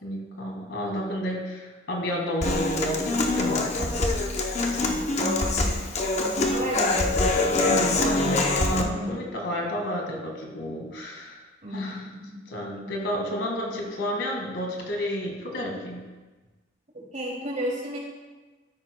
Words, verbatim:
그니까. 아 나 근데 아 미안 나 오늘 너무 아 좀 이따가 알바 가야 돼 가지고. 음. 진짜 내가 조만간 집 구하면 너 집들이 초대할게. 오케이. 돈 열심히